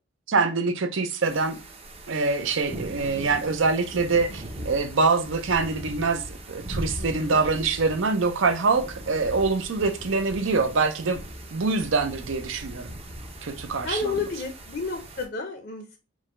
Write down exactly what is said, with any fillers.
Kendini kötü hisseden, eee, şey, eee, yani, özellikle de, eee, bazı kendini bilmez, eee, turistlerin davranışlarından lokal halk, eee, olumsuz etkilenebiliyor. Belki de bu yüzdendir diye düşünüyorum, kötü Yani, karşılanması. olabilir. Bir noktada ins